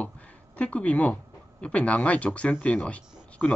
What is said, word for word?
手首もやっぱり長い直線っていうのは引くの